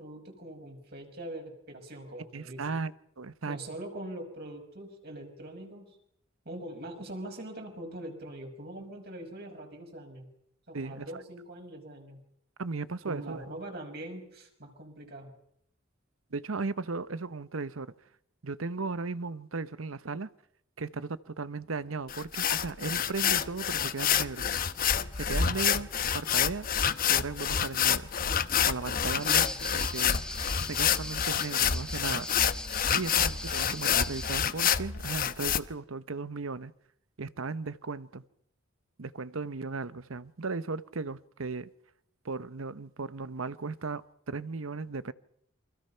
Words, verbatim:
productos como con fecha de expiración, como quien dice. Exacto, No exacto. solo con los productos electrónicos, como con- más, o sea, más se notan los productos electrónicos, que uno compra un televisor y al ratico se daña. O sea, Sí, como a los dos o exacto. cinco años ya se daña. A mí me pasó Con eso. la De, ropa también, más complicado. de hecho, a mí me pasó eso con un televisor. Yo tengo ahora mismo un televisor en la sala que está tota- totalmente dañado porque, o sea, él prende y todo, pero se queda en negro. Se queda en negro, parpadea y otra vez vuelve a estar en negro. O la pantalla blanca, como que se queda totalmente en negro, no hace nada. Y eso me hizo que mandar a revisar porque, ajá, un televisor que costó que dos millones y estaba en descuento. Descuento de millón algo. O sea, un televisor que, cos- que por, no- por normal cuesta tres millones de pesos.